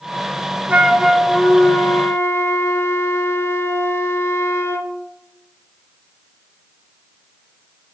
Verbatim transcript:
(no speech)